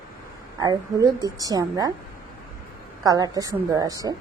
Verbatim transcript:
আর হলুদ দিচ্ছি আমরা, কালারটা সুন্দর আসে।